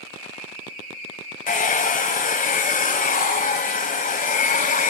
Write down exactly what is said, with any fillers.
(no speech)